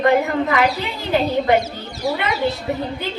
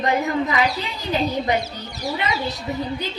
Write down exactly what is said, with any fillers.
केवल हम भारतीय ही नहीं बल्कि पूरा विश्व हिंदी